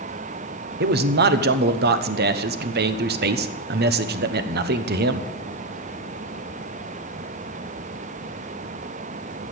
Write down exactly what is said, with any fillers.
It was not a jumble of dots and dashes conveying through space a message that meant nothing to him.